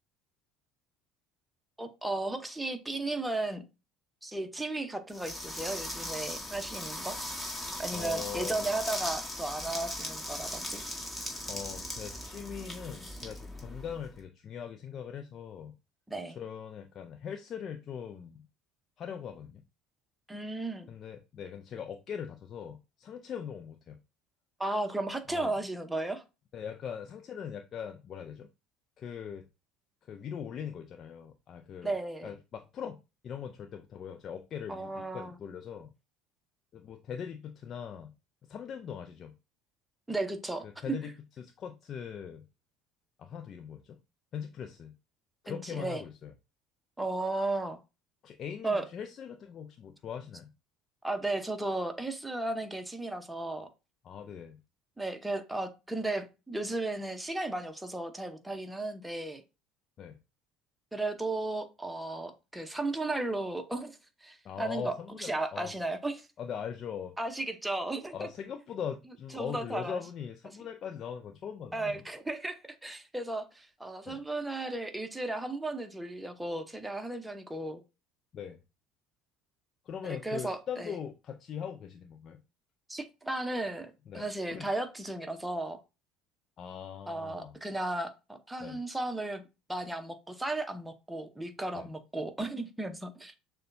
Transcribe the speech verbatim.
어, 어, 혹시 B님은 혹시 취미 같은 거 있으세요? 요즘에 하시는 거? 아니면 예전에 어, 하다가 또 안 하시는 거라든지? 어, 제 취미는 제가 좀 건강을 되게 중요하게 생각을 해서 네. 저는 약간 헬스를 좀 하려고 하거든요. 음, 근데 네, 근데 제가 어깨를 다쳐서 상체 운동을 못 해요. 아, 그럼 하체만 아, 하시는 거예요? 네, 약간 상체는 약간 뭐라 해야 되죠? 그, 그 위로 올리는 거 있잖아요. 아, 그, 아, 네네네. 막 풀업 이런 건 절대 못 하고요. 제가 어깨를 위, 위까지 못 아, 올려서 뭐 데드리프트나 삼 대 운동 아시죠? 네, 그쵸. 그 데드리프트, 스쿼트, 아, 하나 더 이름 뭐였죠? 벤치프레스. 왠지, 그렇게만 하고 네. 있어요. 어, 혹시 A님 혹시 저, 헬스 같은 거 혹시 뭐 좋아하시나요? 아, 네, 저도 헬스 하는 게 취미라서, 아, 네. 네, 그, 아, 근데 요즘에는 시간이 많이 없어서 잘 못하긴 하는데, 네. 그래도, 어, 그 삼 분 할로 하는 아, 거 혹시 삼 분할, 아, 아, 아시나요? 아, 네, 알죠. 아시겠죠? 아, 생각보다 좀, 어, 저보다 근데 잘 아시, 여자분이 아시. 삼 분할까지 나오는 건 처음 아, 봤네요. 그, 그래서, 어, 네. 삼 분 할을 일주일에 한 번은 돌리려고 최대한 하는 편이고, 네. 네, 그러면 그 그래서, 네. 식단도 같이 하고 계시는 건가요? 식단은 네. 사실 다이어트 중이라서, 어, 아, 그냥 어, 네. 탄수화물 많이 안 먹고, 쌀 안 먹고, 밀가루 안 네. 먹고, 그래서,